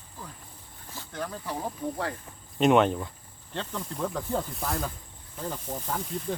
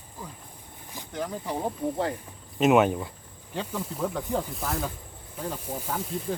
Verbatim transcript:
แต่ไม่เท่าเราปลูกไว้มีหน่วยอยู่ปะเก็บจนสิเบิร์ดแบบเที่ยวสิตายละไปละปอดสารพิษด้วย